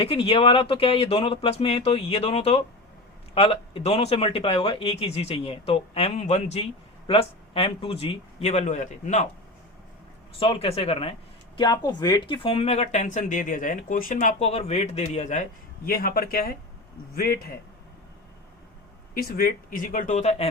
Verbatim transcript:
लेकिन ये वाला तो क्या है, ये दोनों तो प्लस में है, तो ये दोनों तो अल दोनों से मल्टीप्लाई होगा, एक ही जी चाहिए, तो M one ji plus M to जी ये वैल्यू आ जाती है। नाउ सॉल्व कैसे करना है कि आपको वेट की फॉर्म में अगर टेंशन दे दिया जाए, क्वेश्चन में आपको अगर वेट दे दिया जाए, ये यहां पर क्या है, वेट है, इस वेट इज इक्वल टू होता है